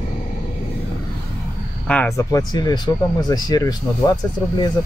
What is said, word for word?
А, заплатили, сколько мы за сервис? Ну, двадцать рублей заплатили.